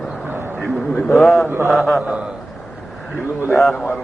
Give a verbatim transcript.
Ilmu